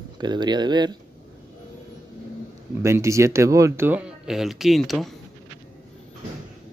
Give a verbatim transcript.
que debería de ver. veintisiete voltios es el quinto.